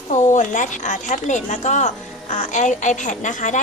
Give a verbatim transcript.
โฟนและแท็บเล็ตแล้วก็ไอแพดนะคะได้